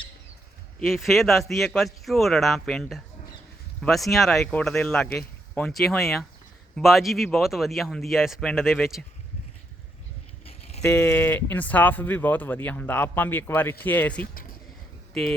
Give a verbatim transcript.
ਇਹ ਫੇਰ ਦੱਸ ਦਈਏ ਇੱਕ ਵਾਰ, ਝੋਰੜਾਂ ਪਿੰਡ ਵਸੀਆਂ ਰਾਏਕੋਟ ਦੇ ਲਾਗੇ ਪਹੁੰਚੇ ਹੋਏ ਆ। ਬਾਜੀ ਵੀ ਬਹੁਤ ਵਧੀਆ ਹੁੰਦੀ ਆ ਇਸ ਪਿੰਡ ਦੇ ਵਿੱਚ ਅਤੇ ਇਨਸਾਫ ਵੀ ਬਹੁਤ ਵਧੀਆ ਹੁੰਦਾ। ਆਪਾਂ ਵੀ ਇੱਕ ਵਾਰ ਇੱਥੇ ਆਏ ਸੀ ਅਤੇ